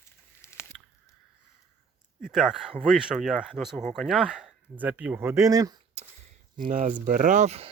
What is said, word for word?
І так, вийшов я до свого коня за півгодини, назбирав